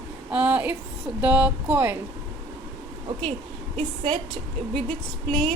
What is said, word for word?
uh, if the coil, okay, is set with its plane